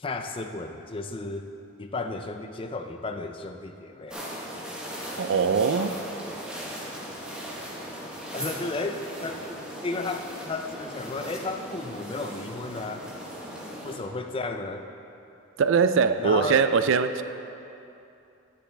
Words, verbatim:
half sibling 就是一半的兄弟血统，一半的兄弟姐妹。哦。但是就是哎，那因为他他想说，哎，他父母没有离婚啊，为什么会这样呢？等等，我先我先